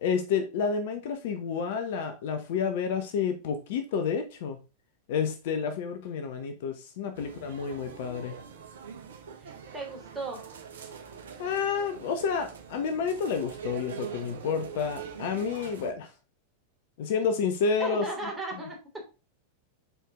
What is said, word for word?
Este, la de Minecraft igual la, la fui a ver hace poquito, de hecho. Este, la fui a ver con mi hermanito. Es una película muy, muy padre. ¿Te gustó? Ah, o sea, a mi hermanito le gustó y es lo que me importa. A mí, bueno, siendo sinceros,